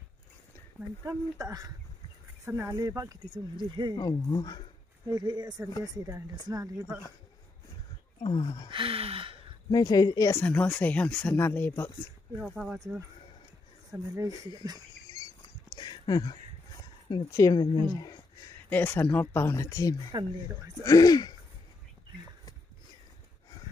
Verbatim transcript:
มันตั้มตาสนาเลบะกิติจุงดีเฮเฮ้ยเอสันเดียสีดาเดสนาเลบะไม่เลยเอสันหัวใส่หำสนาเลบะยอป่าวจูสนาเลสีนี่ทีมมันเอสันหัวเปล่านะทีม